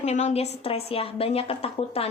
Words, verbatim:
memang dia stres ya, banyak ketakutan.